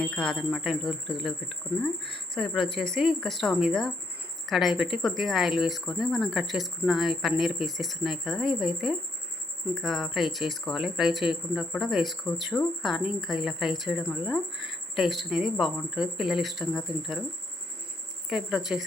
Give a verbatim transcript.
కాదనమాట, ఇన్ని రోజులు ఫ్రిడ్జ్లో పెట్టుకున్నా. సో ఇప్పుడు వచ్చేసి ఇంకా స్టవ్ మీద కడాయి పెట్టి కొద్దిగా ఆయిల్ వేసుకొని మనం కట్ చేసుకున్న ఈ పన్నీర్ పీసెస్ ఉన్నాయి కదా, ఇవైతే ఇంకా ఫ్రై చేసుకోవాలి. ఫ్రై చేయకుండా కూడా వేసుకోవచ్చు, కానీ ఇంకా ఇలా ఫ్రై చేయడం వల్ల టేస్ట్ అనేది బాగుంటుంది, పిల్లలు ఇష్టంగా తింటారు. ఇంకా ఇప్పుడు వచ్చేసి